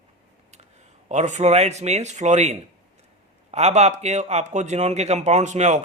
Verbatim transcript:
और fluorides means fluorine. अब आपके आपको जिनोन के कंपाउंड्स में